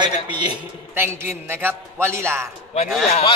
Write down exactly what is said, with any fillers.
เป็นปีแต่งกลิ่นนะครับวานิลาวานิลา